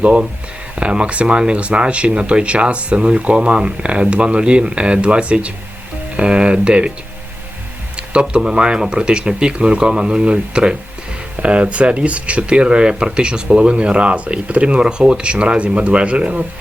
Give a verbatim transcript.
до максимальних значень на той час це нуль кома двадцять нуль двадцять дев'ять. Тобто ми маємо практично пік нуль кома нуль нуль три. Це ріст в чотири практично з половиною рази. І потрібно враховувати, що наразі Медведжі ринок